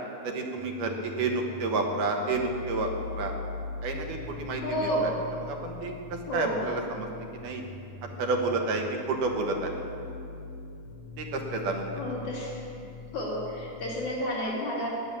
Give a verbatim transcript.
तरी तुम्ही घरचे हे नुकते वापरा, ते नुकते वापरा. काही ना काही खोटी माहिती देत राहते. तर मग आपण ते कसं काय आपल्याला समजते, की नाही हा खरं बोलत आहे, की खोटं बोलत आहे? ते कसं काय जाणून हो, घेतात? तस हो. तसं जर झालं झालं